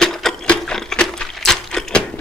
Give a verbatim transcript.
(no speech)